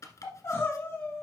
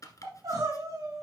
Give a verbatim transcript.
(no speech)